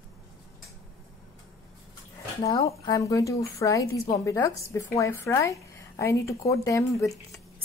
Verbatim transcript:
Now I'm going to fry these Bombay ducks. Before I fry, I need to coat them with